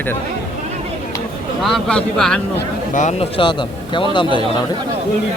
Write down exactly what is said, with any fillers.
বাহান্ন চা দাম। কেমন দাম দেয় মোটামুটি?